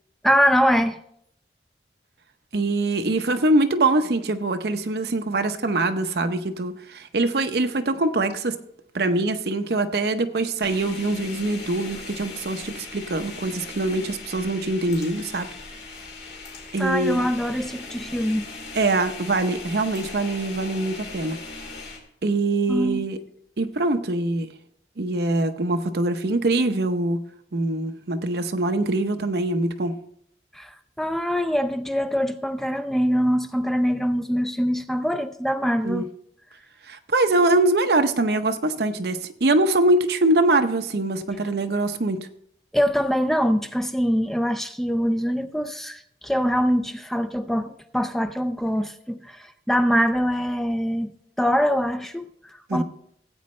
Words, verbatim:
Ah, não é. E, e foi, foi muito bom, assim, tipo, aqueles filmes, assim, com várias camadas, sabe? Que tu... Ele foi, ele foi tão complexo pra mim, assim, que eu até depois de sair eu vi uns vídeos no YouTube, porque tinham pessoas, tipo, explicando coisas que normalmente as pessoas não tinham entendido, sabe? Ai, eu E adoro esse tipo de filme. é, vale, realmente vale, vale muito a pena. Hum. E, e pronto, e, e é com uma fotografia incrível, um- uma trilha sonora incrível também, é muito bom. Ai, é do diretor de Pantera Negra. Nossa, Pantera Negra é um dos meus filmes favoritos da Marvel. Pois, é, é um dos melhores também, eu gosto bastante desse. E eu não sou muito de filme da Marvel, assim, mas Pantera Negra eu gosto muito. Eu também não, tipo assim, eu acho que um dos únicos que eu realmente falo que eu posso, que posso falar que eu gosto da Marvel é Thor, eu acho. Hum.